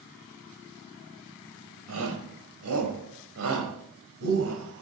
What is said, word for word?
(no speech)